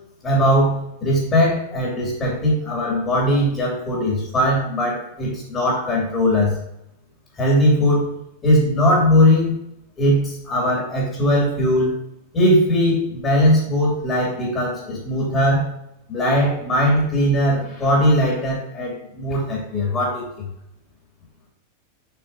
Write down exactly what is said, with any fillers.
about respect, and respecting our body. Junk food is fun, but it's not control us. Healthy food is not boring, it's our actual fuel. If we balance both, life becomes smoother, blind, mind cleaner, body lighter, and more happier. What do you think?